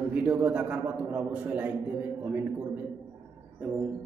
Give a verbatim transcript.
ভিডিওগুলো দেখার পর তোমরা অবশ্যই লাইক দেবে, কমেন্ট করবে এবং